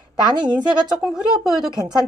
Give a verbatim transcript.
나는 인쇄가 조금 흐려 보여도 괜찮다.